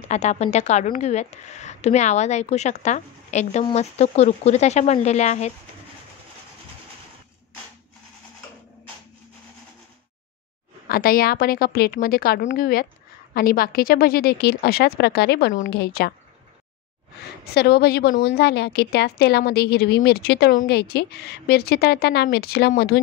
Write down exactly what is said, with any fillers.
आता आपण त्या काढून घेऊयात. तुम्ही आवाज ऐकू शकता, एकदम मस्त कुरकुरीत अशा बनलेल्या आहेत. आता या आपण एका प्लेटमध्ये काढून घेऊयात आणि बाकीच्या भजी देखील अशाच प्रकारे बनवून घ्यायच्या. सर्व भजी बनवून झाल्या की त्याच तेलामध्ये हिरवी मिरची तळून घ्यायची. मिरची तळताना मिरचीला मधून